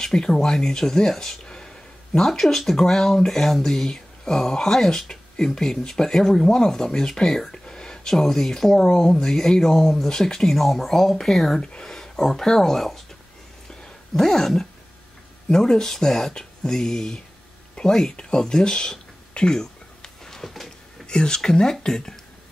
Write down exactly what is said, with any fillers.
speaker windings of this. Not just the ground and the uh, highest impedance, but every one of them is paired. So the four ohm, the eight ohm, the sixteen ohm are all paired or parallels. Then notice that the plate of this tube is connected